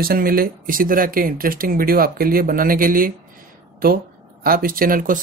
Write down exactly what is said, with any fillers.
मिले इसी तरह के इंटरेस्टिंग वीडियो आपके लिए बनाने के लिए, तो आप इस चैनल को